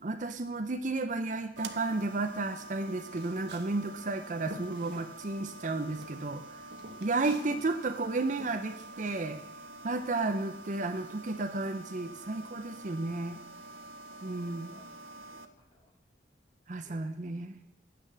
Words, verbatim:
私もできれば焼いたパンでバターしたいんですけど、なんかめんどくさいからそのままチンしちゃうんですけど、焼いてちょっと焦げ目ができてバター塗ってあの溶けた感じ最高ですよね。うん、朝はね